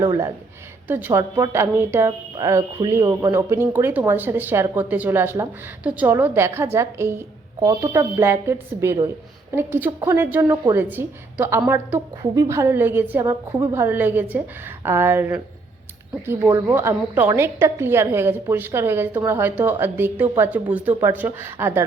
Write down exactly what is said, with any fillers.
ভালো লাগে। তো ঝটপট আমি এটা খুলিও মানে ওপেনিং করেই তোমাদের সাথে শেয়ার করতে চলে আসলাম। তো চলো দেখা যাক এই কতটা ব্ল্যাকহেডস বেরোয়। মানে কিছুক্ষণের জন্য করেছি, তো আমার তো খুবই ভালো লেগেছে, আমার খুবই ভালো লেগেছে। আর কি বলবো, মুখটা অনেকটা ক্লিয়ার হয়ে গেছে, পরিষ্কার হয়ে গেছে, তোমরা হয়তো দেখতেও পাচ্ছ, বুঝতেও পারছো। আর